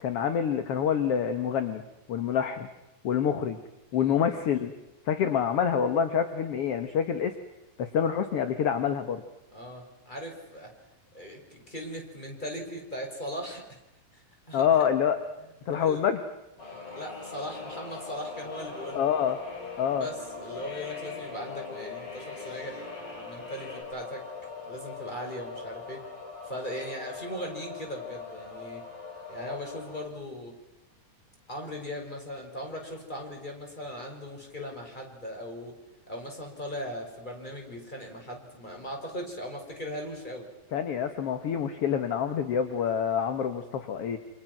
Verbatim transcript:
كان عامل كان هو المغني والملحن والمخرج والممثل. فاكر ما عملها والله مش عارف فيلم ايه يعني مش فاكر الاسم، بس تامر حسني قبل كده عملها برضه. اه عارف كلمة منتاليتي بتاعت صلاح. اه اللي هو صلاح ابو المجد. لا صلاح محمد صلاح كان هو اللي بيقولها. اه اه بس اللي هو يقول لك لازم يبقى عندك يعني انت شخص ناجح، المنتاليتي بتاعتك لازم تبقى عالية ومش عارف ايه. فده يعني في مغنيين كده بجد يعني. يعني انا بشوف برضو عمرو دياب مثلا. انت عمرك شفت عمرو دياب مثلا عنده مشكلة مع حد او او مثلا طالع في برنامج بيتخانق مع حد؟ ما, ما اعتقدش او ما افتكرهالوش قوي. ثانية يا اسطى، ما هو في مشكلة بين عمرو دياب وعمرو مصطفى ايه؟